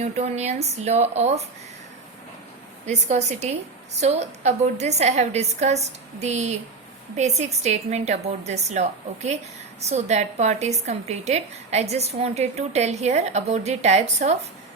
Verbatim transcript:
Newtonian's law of viscosity. So about this I have discussed the basic statement about this law. Okay, so that part is completed. I just wanted to tell here about the types of